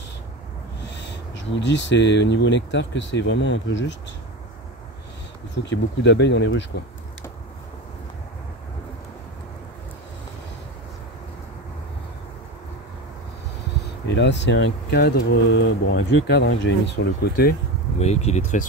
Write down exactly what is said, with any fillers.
Je vous le dis, c'est au niveau nectar que c'est vraiment un peu juste. Il faut qu'il y ait beaucoup d'abeilles dans les ruches, quoi. Et là, c'est un cadre, bon, un vieux cadre hein, que j'avais mis sur le côté. Vous voyez qu'il est très